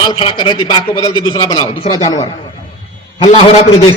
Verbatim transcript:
खड़ा कर रहे थे, बाग को बदल के दूसरा बनाओ, दूसरा जानवर। हल्ला हो रहा पूरे देश